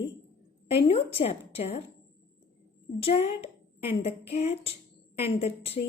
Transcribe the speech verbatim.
A new chapter, Dad and the Cat and the Tree.